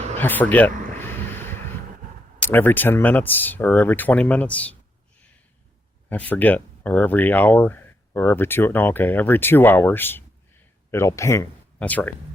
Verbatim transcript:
I forget, every ten minutes or every twenty minutes. I forget, or every hour or every two, no, okay, every two hours it'll ping. That's right.